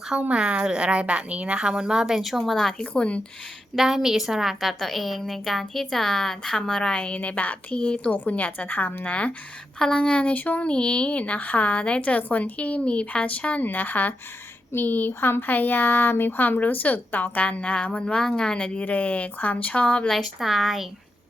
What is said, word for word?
เข้ามาหรืออะไรแบบนี้นะคะมนว่าเป็นช่วงเวลาที่คุณได้มีอิสระกับตัวเองในการที่จะทำอะไรในแบบที่ตัวคุณอยากจะทำนะพลังงานในช่วงนี้นะคะได้เจอคนที่มี passion นะคะมีความพยายามมีความรู้สึกต่อกันนะคะมนว่างานอดิเรกความชอบไลฟ์สไตล์